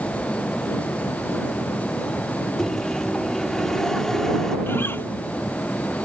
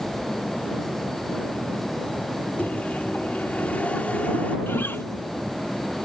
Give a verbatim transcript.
(no speech)